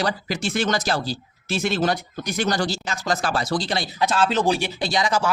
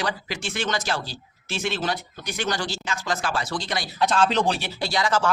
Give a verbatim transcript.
फिर तीसरी गुणज क्या होगी, तीसरी गुणज, तो तीसरी गुणज होगी एक्स प्लस का बाईस होगी कि नहीं। अच्छा आप ही लोग बोलिए ग्यारह का